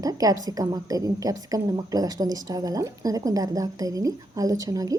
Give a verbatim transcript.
Capsicum ಹಾಕ್ತಾಯಿದ್ದೀನಿ. Capsicum ನಮ್ಮ ಮಕ್ಳಿಗೆ ಅಷ್ಟೊಂದು ಇಷ್ಟ ಆಗೋಲ್ಲ, ಅದಕ್ಕೆ ಒಂದು ಅರ್ಧ ಹಾಕ್ತಾಯಿದ್ದೀನಿ. ಹಾಲು ಚೆನ್ನಾಗಿ